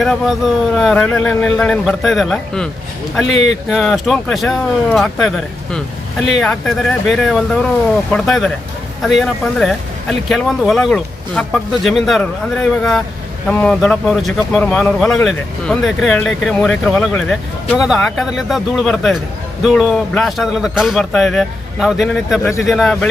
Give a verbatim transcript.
Hyderabad railway ನಿಲ್ದಾಣ ಬರ್ತಾ ಇದೆಯಲ್ಲ, ಅಲ್ಲಿ ಸ್ಟೋನ್ ಕ್ರಷ್ ಆಗ್ತಾ ಇದ್ದಾರೆ. ಅಲ್ಲಿ ಆಗ್ತಾ ಇದ್ದಾರೆ, ಬೇರೆ ಹೊಲದವರು ಕೊಡ್ತಾ ಇದ್ದಾರೆ. ಅದು ಏನಪ್ಪ ಅಂದರೆ ಅಲ್ಲಿ ಕೆಲವೊಂದು ಹೊಲಗಳು ಅಕ್ಕಪಕ್ಕದ ಜಮೀನ್ದಾರರು, ಅಂದರೆ ಇವಾಗ ನಮ್ಮ ದೊಡ್ಡಪ್ಪನವರು ಚಿಕ್ಕಪ್ಪನವರು ಮಾನವರು ಹೊಲಗಳಿದೆ, ಒಂದು ಎಕರೆ ಎರಡು ಎಕರೆ ಮೂರು ಎಕರೆ ಹೊಲಗಳಿದೆ. ಇವಾಗ ಅದು ಹಾಕೋದ್ರಲ್ಲಿದ್ದ ಧೂಳು ಬರ್ತಾ ಇದೆ, ಧೂಳು ಬ್ಲಾಸ್ಟ್ ಆದ್ರಿಂದ ಕಲ್ಲು ಬರ್ತಾ ಇದೆ. ನಾವು ದಿನನಿತ್ಯ ಪ್ರತಿದಿನ ಬೆಳೆ